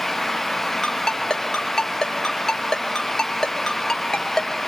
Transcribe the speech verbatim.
(no speech)